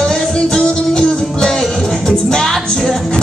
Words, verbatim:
Listen to the music play, it's magic.